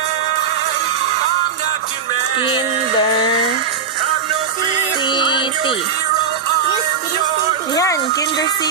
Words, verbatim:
Kinder City. Yan, Kinder City.